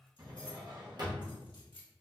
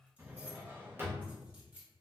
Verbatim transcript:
(no speech)